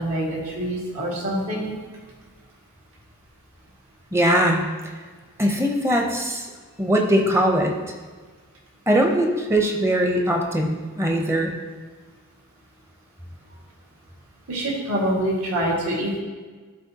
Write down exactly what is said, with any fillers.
Like the trees or something. Yeah, I think that's what they call it. I don't eat fish very often either. We should probably try to eat